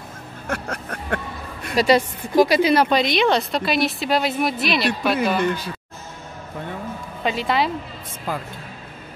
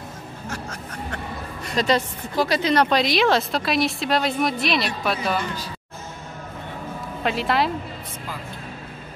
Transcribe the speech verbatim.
Это сколько ты напарила, столько они с тебя возьмут денег потом. Полетаем? В парке.